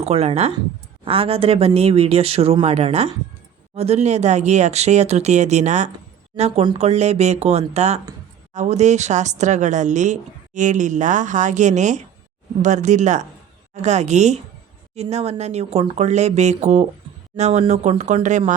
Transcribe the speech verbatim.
ನೋಡ್ಕೊಳ್ಳೋಣ. ಹಾಗಾದರೆ ಬನ್ನಿ ವಿಡಿಯೋ ಶುರು ಮಾಡೋಣ. ಮೊದಲನೇದಾಗಿ ಅಕ್ಷಯ ತೃತೀಯ ದಿನ ಕೊಂಡ್ಕೊಳ್ಳೇಬೇಕು ಅಂತ ಯಾವುದೇ ಶಾಸ್ತ್ರಗಳಲ್ಲಿ ಹೇಳಿಲ್ಲ, ಹಾಗೆಯೇ ಬರೆದಿಲ್ಲ. ಹಾಗಾಗಿ ಚಿನ್ನವನ್ನು ನೀವು ಕೊಂಡ್ಕೊಳ್ಳೇಬೇಕು. ಚಿನ್ನವನ್ನು ಕೊಂಡ್ಕೊಂಡ್ರೆ